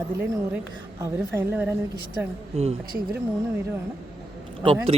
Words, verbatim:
അതിലെ നൂറ് അവരും ഫൈനലിൽ വരാൻ എനിക്ക് ഇഷ്ടമാണ്. പക്ഷെ ഇവർ മൂന്ന് പേരുമാണ് ടോപ്പ് ത്രീ.